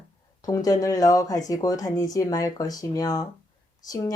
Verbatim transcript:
동전을 넣어 가지고 다니지 말 것이며 식량